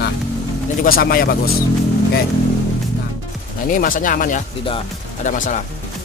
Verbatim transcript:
Nah, ini juga sama ya bagus. Oke. Nah, nah ini masanya aman ya, tidak ada masalah.